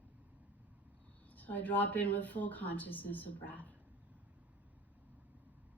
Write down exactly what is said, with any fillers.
So I drop in with full consciousness of breath.